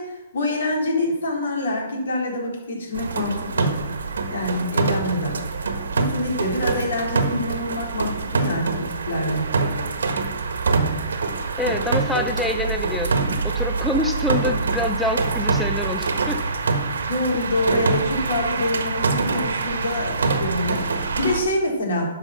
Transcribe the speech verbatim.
Bu eğlenceli insanlarla, erkeklerle de vakit geçirmek mantıklı. Yani eğlenceli. Kesinlikle biraz eğlenceli bulunmak mantıklı yani erkeklerle. Evet ama sadece eğlenebiliyorsun. Oturup konuştuğunda biraz can sıkıcı şeyler olur. Doğru doğru. Çok farklı eğlenceli konuştuğunda. Bir de şey mesela.